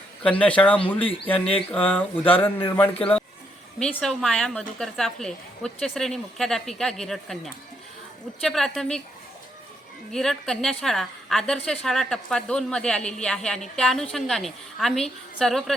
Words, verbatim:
कन्याशाळा मुली यांनी एक उदाहरण निर्माण केलं। मी सौ माया मधुकर चाफले, उच्च श्रेणी मुख्याध्यापिका गिरट कन्या, उच्च प्राथमिक गिरट कन्या शाळा आदर्श शाळा टप्पा दोन मध्ये आलेली आहे आणि त्या अनुषंगाने आम्ही सर्वप्रथम